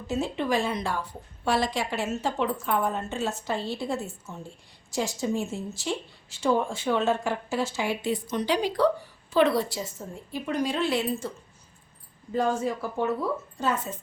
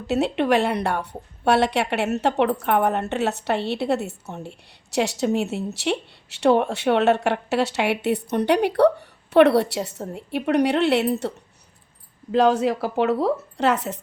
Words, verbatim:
పుట్టింది twelve and half. వాళ్ళకి అక్కడ ఎంత పొడుగు కావాలంటే ఇలా స్ట్రైట్గా తీసుకోండి. చెస్ట్ మీద నుంచి స్టో షోల్డర్ కరెక్ట్గా స్ట్రైట్ తీసుకుంటే మీకు పొడుగు వచ్చేస్తుంది. ఇప్పుడు మీరు లెంత్ బ్లౌజ్ యొక్క పొడుగు రాసేసుకోండి.